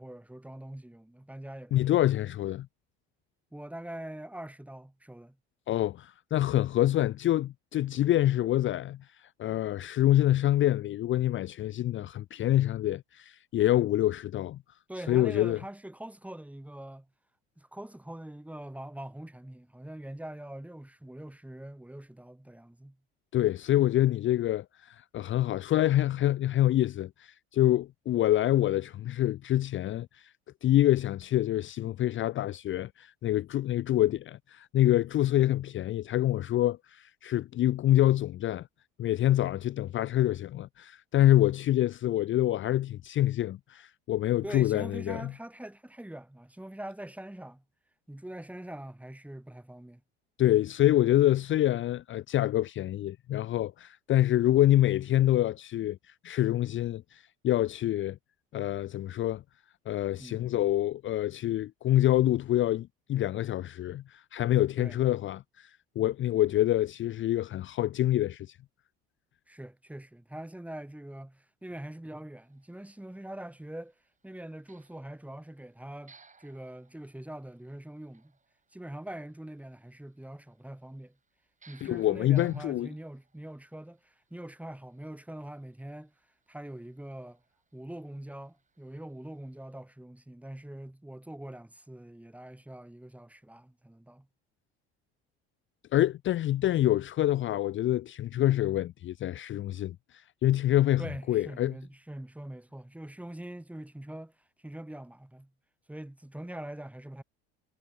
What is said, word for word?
或者说装东西用的，搬家也不是你多少钱收的？我大概二十刀收的。哦，那很合算。就就即便是我在呃市中心的商店里，如果你买全新的很便宜的商店，也要五六十刀。对，所以它那我觉得个它是 Costco 的一个 Costco 的一个网网红产品，好像原价要六十五六十五六十刀的样子。对，所以我觉得你这个呃很好，说来很很有很有意思。就我来我的城市之前，第一个想去的就是西蒙菲沙大学那个住那个住的点，那个住宿也很便宜，他跟我说是一个公交总站，每天早上去等发车就行了。但是我去这次，我觉得我还是挺庆幸我没有对，住西蒙菲沙在那个它太它太远了，西蒙菲沙在山上，你住在山上还是不太方便。对，所以我觉得虽然呃价格便宜，然后但是如果你每天都要去市中心，要去呃怎么说呃行嗯，走呃去公交路途要一一两个小时，还没有天对，车的话，我那我觉得其实是一个很耗精力的事情。是确实，它现在这个那边还是比较远，因为西门菲沙大学那边的住宿还主要是给他这个这个学校的留学生用的，基本上外人住那边的还是比较少，不太方便。你其实住那就我们一边的话，其般住实你有你有车的，你有车还好，没有车的话，每天它有一个五路公交，有一个五路公交到市中心，但是我坐过两次，也大概需要一个小时吧才能到。而但是但是有车的话，我觉得停车是个问题，在市中心，因为停车费很对，贵，而是没是你说的没错，这个市中心就是停车停车比较麻烦，所以总体上来讲还是不太。